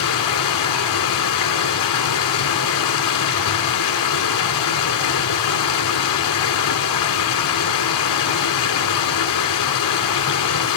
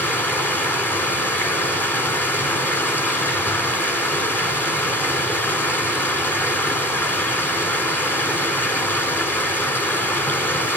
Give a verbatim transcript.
(no speech)